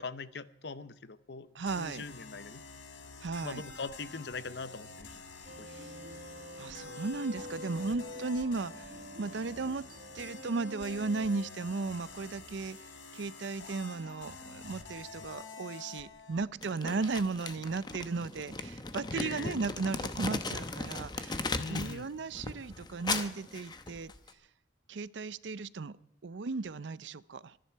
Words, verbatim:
変わんない気がとは思うんですけど、こうはい。数十年の間に、まあ、どんはい。どん変わっていくんじゃないかなと思って見てすごいあ、そうなんですか。でもほんとに今、ま、誰でも持ってるとまでは言わないにしても、ま、これだけ携帯電話の持ってる人が多いし、なくてはならないものになっているので、バッテリーがね、なくなると困っちゃうから、いろんな種類とかね、出ていて、携帯している人も多いんではないでしょうか？